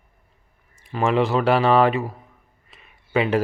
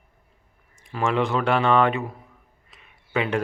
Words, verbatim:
ਮੰਨ ਲਓ ਤੁਹਾਡਾ ਨਾਂ ਆ ਜੂ ਪਿੰਡ